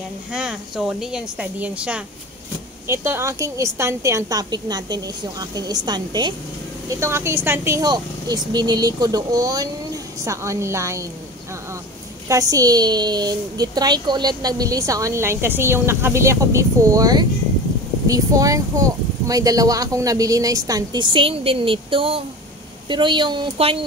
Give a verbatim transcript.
Yan ha. So, diyan study yan siya. Ito aking istante. Ang topic natin is yung aking istante. Itong aking istante ho is binili ko doon sa online. Uh-uh. Kasi, gitry ko ulit nagbili sa online. Kasi yung nakabili ako before, before ho, may dalawa akong nabili na istante. Same din nito. Pero yung kwan